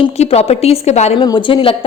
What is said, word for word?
इनकी प्रॉपर्टीज़ के बारे में मुझे नहीं लगता